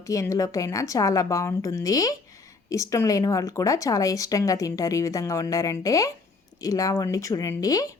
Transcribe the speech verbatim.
ఎందులోకైనా చాలా బాగుంటుంది. ఇష్టం లేని వాళ్ళు కూడా చాలా ఇష్టంగా తింటారు ఈ విధంగా వండారంటే. ఇలా వండి చూడండి.